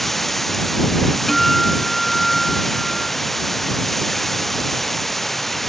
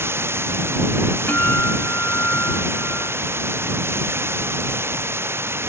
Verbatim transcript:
(no speech)